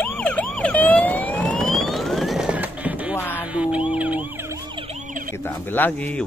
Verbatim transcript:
Waduh. Kita ambil lagi.